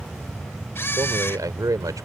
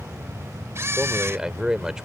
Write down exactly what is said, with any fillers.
Formerly a very much